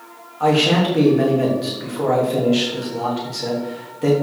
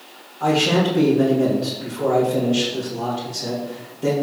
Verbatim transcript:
"I shan't be many minutes before I finish this lot," he said.